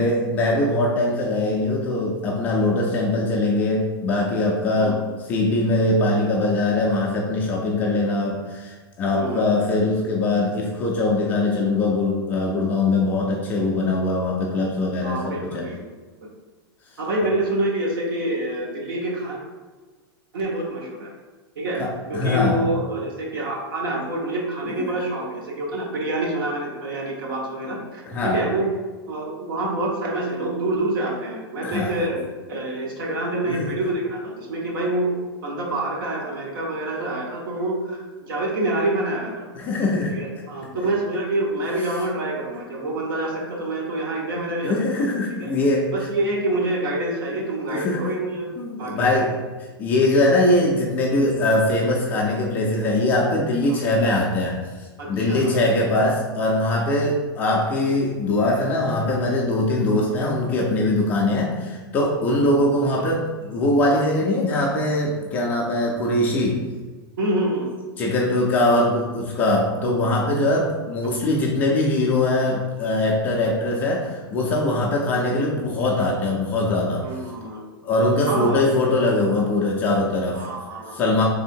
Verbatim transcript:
मैं भी बहुत टाइम से गया नहीं हूँ, तो अपना लोटस टेम्पल चलेंगे। बाकी आपका सीपी में पाली का बाजार है, वहां से अपनी शॉपिंग कर लेना आप। आपका फिर उसके बाद इफ्को चौक दिखाने चलूंगा, गुड़ अ, गुड़गांव में बहुत अच्छे वो बना हुआ है, वहाँ पे क्लब्स वगैरह हाँ सब कुछ बिल्कुल है। बिल्कुल बिल्कुल। हाँ भाई, मैंने सुना है कि जैसे कि अ, दिल्ली के खाने बहुत मशहूर है। ठीक है। खा- क्योंकि वो हाँ अ, जैसे कि हाँ खाना फूड, मुझे खाने की बड़ा शौक है। जैसे कि होता है ना, बिरयानी सुना है मैंने, बिरयानी कबाब्स वगैरह। ठीक है। हाँ वो अ, वहाँ बहुत फेमस है, लोग दूर दूर से आते हैं। मैं तो एक हाँ इंस्टाग्राम पे मैं एक वीडियो देख रहा था जिसमें कि भाई वो बंदा बाहर का है, अमेरिका वगैरह से आया था, तो वो जावेद की निहारी खाने आया था। ठीक है। हाँ, तो मैं सोचा कि मैं भी जाऊंगा, ट्राई करूंगा। जब वो बंदा जा सकता तो मैं तो यहाँ इंडिया में रह भी जा सकता हूँ। ठीक है। ये बस ये है कि मुझे गाइडेंस चाहिए, तुम गाइड करोगे मुझे आगे। भाई, ये जो है ना, ये जितने भी फेमस खाने के प्लेसेस हैं, ये आपके दिल्ली हाँ। छह में आते हैं, अच्छा। दिल्ली छह के पास। और वहाँ पे आपकी दुआ से ना, वहाँ पे मेरे दो तीन दोस्त हैं, उनकी अपनी भी दुकानें हैं। तो उन लोगों को वहाँ पे, वो वाली जगह नहीं है जहाँ पे, क्या नाम है, कुरैशी हम्म हम्म हम्म। चिकन का, और उसका, तो वहाँ पे जो है मोस्टली जितने भी हीरो हैं, एक्टर एक्ट्रेस है, वो सब वहाँ पे खाने के लिए बहुत आते हैं, बहुत ज्यादा। हम्म, और उनके हाँ फोटो ही वो फोटो लगे हुए हैं पूरे चारों तरफ। हाँ हाँ हाँ। सलमान